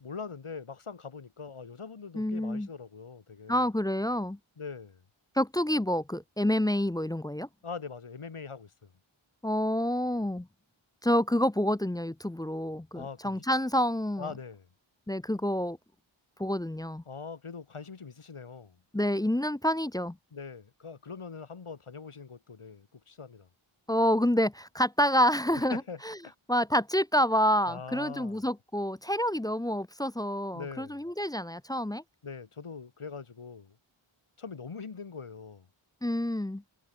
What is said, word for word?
몰랐는데 막상 가 보니까 아 여자분들도 꽤 음. 많으시더라고요 되게. 아 그래요? 네. 격투기 뭐 그 MMA 뭐 이런 거예요? 아 네 맞아요. MMA 하고 있어요. 어. 저 그거 보거든요 유튜브로. 그 아 그러시 아 정찬성 네. 네 그거 보거든요. 아 그래도 관심이 좀 있으시네요. 네 있는 편이죠. 네. 그 그러면은 한번 다녀보시는 것도 네 꼭 추천합니다. 어 근데 갔다가 막 다칠까 봐 그러면 좀 아. 무섭고 체력이 너무 없어서 그럼 좀 네. 힘들잖아요 처음에. 네 저도 그래 가지고 처음에 너무 힘든 거예요. 음.